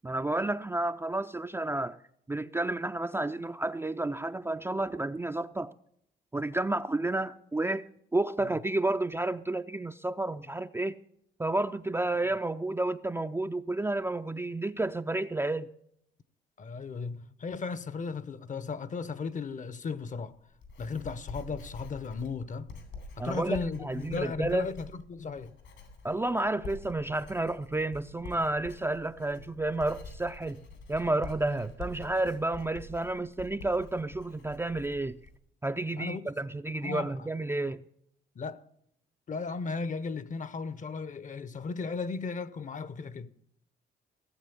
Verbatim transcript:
ما انا بقول لك احنا خلاص يا باشا، انا بنتكلم ان احنا مثلا عايزين نروح قبل العيد ولا حاجه، فان شاء الله هتبقى الدنيا ظابطه ونتجمع كلنا، وايه واختك هتيجي برضو، مش عارف بتقول هتيجي من السفر ومش عارف ايه، فبرضو تبقى هي موجوده وانت موجود وكلنا هنبقى موجودين. دي كانت سفريه العيال. ايوه دي. هي فعلا السفريه دي هتبقى هتبقى سفريه الصيف بصراحه. الاخير بتاع الصحاب ده، الصحاب ده هتبقى موت ها. انا هتروحوا بقول لك فين احنا عايزين الرجاله الرجاله رجاله؟ هتروحوا فين صحيح؟ الله ما عارف لسه، مش عارفين هيروحوا فين، بس هم لسه قال لك هنشوف، يا اما هيروحوا الساحل يا اما هيروحوا دهب، فمش عارف بقى هم لسه. فانا مستنيك، قلت اما اشوفك انت هتعمل ايه، هتيجي انا دي ولا بص، مش هتيجي دي ولا انا هتعمل ايه. لا لا يا عم، هاجي اجي الاثنين، احاول ان شاء الله. سفريه العيله دي كده كده تكون معاكم كده كده.